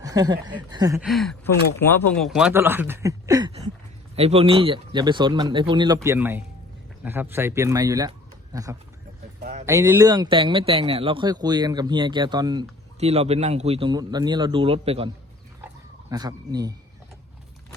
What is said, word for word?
พงกหัวพงกหัวตลอดไอ้พวกนี้อย่าอย่าไปสนมันไอ้พวกนี้เราเปลี่ยนใหม่นะครับใส่เปลี่ยนใหม่อยู่แล้วนะครับไอ้ในเรื่องแต่งไม่แต่งเนี่ยเราค่อยคุยกันกับเฮียแกตอนที่เราไปนั่งคุยตรงนู้นตอนนี้เราดูรถไปก่อนนะครับนี่